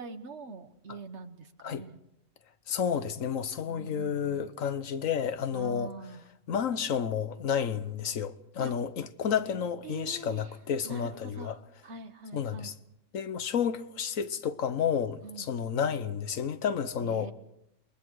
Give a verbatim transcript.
いの家なんですかはい。ね。そうですね。もうそういうんうん。う感じで、あの、あマンションもないんですよ。あ、あ、の、一戸建ての家しかええ、なくて、そのあなるほど。たりは。はいはそうなんでいはい。す。で、もう商業施設とかも、うん。その、ないんですよね。多分そえの、